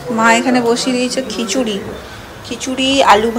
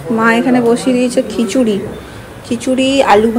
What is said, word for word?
মা এখানে বসিয়ে দিয়েছে খিচুড়ি খিচুড়ি আলু